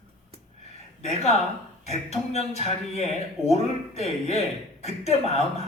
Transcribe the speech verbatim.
내가 대통령 자리에 오를 때에 그때 마음